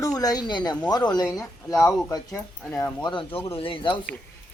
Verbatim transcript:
ચોકડું લઈને ને મોરો લઈને એટલે આવું કંઈક છે અને મોરો ચોકડું લઈને જાઉં છું